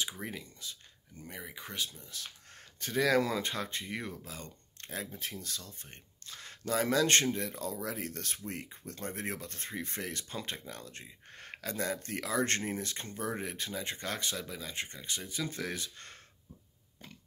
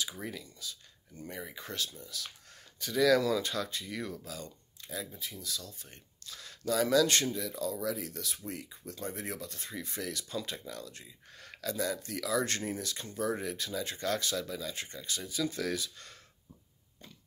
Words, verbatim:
Greetings and Merry Christmas. Today I want to talk to you about agmatine sulfate. Now I mentioned it already this week with my video about the three-phase pump technology, and that the arginine is converted to nitric oxide by nitric oxide synthase